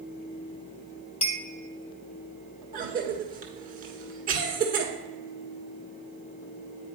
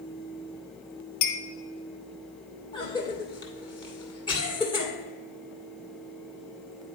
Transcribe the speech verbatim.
(no speech)